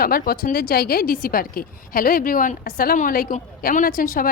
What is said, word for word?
আমার পছন্দের জায়গায় ডিসি পার্কে। হ্যালো এভরিওয়ান, আসসালামু আলাইকুম। কেমন আছেন সবাই?